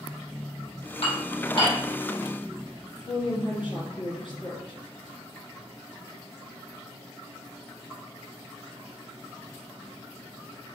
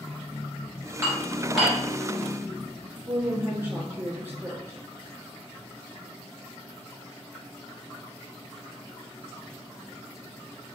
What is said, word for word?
William Henshaw here to script.